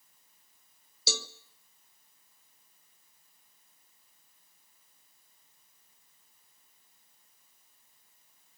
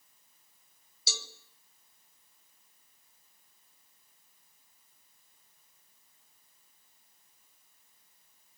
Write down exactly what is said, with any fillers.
(no speech)